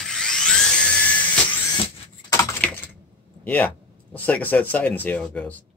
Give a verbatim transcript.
Yeah, let's take us outside and see how it goes.